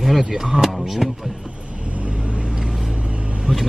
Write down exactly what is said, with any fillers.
原来的啊，我知道。